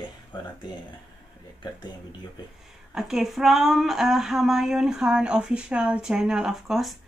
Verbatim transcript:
बनाते हैं, रिएक्ट करते हैं वीडियो पे. Okay, from uh, Humayun Khan official channel, of course.